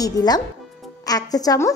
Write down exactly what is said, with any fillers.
দিয়ে দিলাম এক চা চামচ